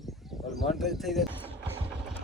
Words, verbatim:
Monitor થઈ જાય.